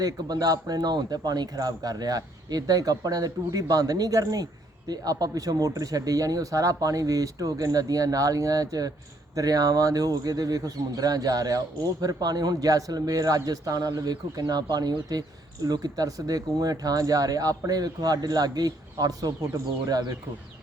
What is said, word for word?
ਇੱਕ ਬੰਦਾ ਆਪਣੇ ਨਹਾਉਣ ਤੇ ਪਾਣੀ ਖਰਾਬ ਕਰ ਰਿਹਾ, ਇਦਾਂ ਹੀ ਕੱਪੜਿਆਂ ਦੇ ਟੂਟੀ ਬੰਦ ਨਹੀਂ ਕਰਨੀ ਤੇ ਆਪਾਂ ਪਿੱਛੋਂ ਮੋਟਰ ਛੱਡੀ ਜਾਣੀ, ਉਹ ਸਾਰਾ ਪਾਣੀ ਵੇਸਟ ਹੋ ਕੇ ਨਦੀਆਂ ਨਾਲੀਆਂ 'ਚ ਦਰਿਆਵਾਂ ਦੇ ਹੋ ਕੇ ਤੇ ਵੇਖੋ ਸਮੁੰਦਰਾਂ ਜਾ ਰਿਹਾ। ਉਹ ਫਿਰ ਪਾਣੀ ਹੁਣ ਜੈਸਲਮੇਰ ਰਾਜਸਥਾਨ ਵੱਲ ਵੇਖੋ ਕਿੰਨਾ ਪਾਣੀ, ਉੱਥੇ ਲੋਕ ਤਰਸਦੇ ਕੂਏ ਠਾਂ ਜਾ ਰਹੇ। ਆਪਣੇ ਵੇਖੋ ਸਾਡੇ ਲਾਗੇ ਹੀ ਅੱਠ ਸੌ ਫੁੱਟ ਬੋਰ ਆ, ਵੇਖੋ